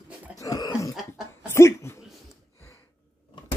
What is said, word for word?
Sweet.